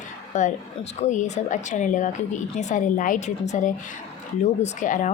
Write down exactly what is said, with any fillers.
पर उसको ये सब अच्छा नहीं लगा क्योंकि इतने सारे लाइट्स, इतने सारे लोग उसके अराउंड